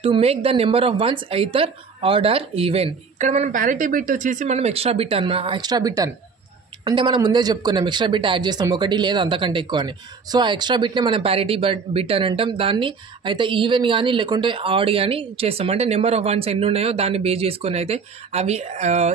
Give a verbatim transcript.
To make the number of once either add are even. ఇక్కడ మనం parity bit వచ్చేసి మనం ఎక్స్ట్రా బిట్ అన్న ఎక్స్ట్రా బిట్ అని అంటే మనం ముందే చెప్పుకున్నాం ఎక్స్ట్రా బిట్ యాడ్ చేస్తాం ఒకటి లేదా అంతకంటే ఎక్కువ అని. సో ఆ ఎక్స్ట్రా బిట్ని మనం ప్యారిటీ బిట్ అని అంటాం. దాన్ని అయితే ఈవెన్ కానీ లేకుంటే ఆడ్ కానీ చేస్తాం. అంటే నెంబర్ ఆఫ్ వన్స్ ఎన్ని ఉన్నాయో దాన్ని బేస్ చేసుకొని అయితే అవి